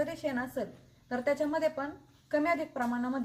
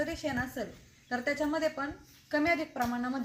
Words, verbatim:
जरी शेण असेल तर त्याच्यामध्ये पण कमी अधिक प्रमाणामध्ये